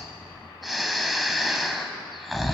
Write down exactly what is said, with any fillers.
(no speech)